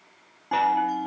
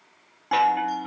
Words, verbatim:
(no speech)